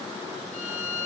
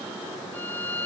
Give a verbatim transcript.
(no speech)